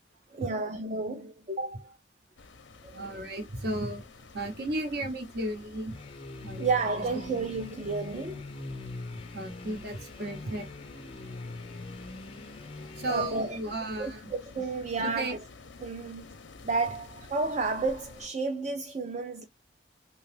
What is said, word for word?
Yeah, hello. All right. So, uh, can you hear me clearly? Yeah, I Just can hear you clearly. okay, that's perfect. So, Okay, in uh, this session, we are okay, discussing that how habits shape this humans.